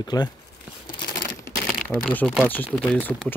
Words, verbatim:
Ale proszę patrzeć, tutaj jest od początku